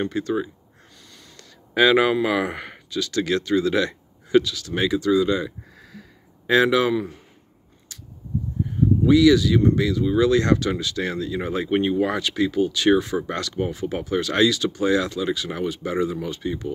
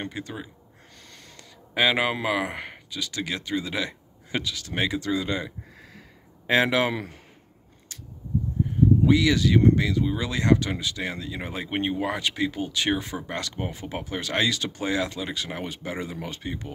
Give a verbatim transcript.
M P three. And um, uh, just to get through the day, just to make it through the day. And um, we as human beings, we really have to understand that, you know, like when you watch people cheer for basketball and football players. I used to play athletics and I was better than most people.